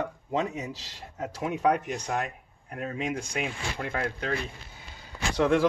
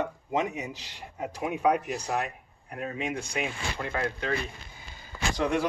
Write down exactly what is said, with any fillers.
one inch at twenty-five P S I, and it remained the same from twenty-five to thirty. So there's a